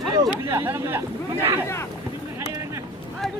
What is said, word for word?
Hadi.